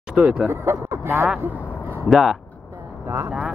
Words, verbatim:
Что это? Да. Да. Да. Да.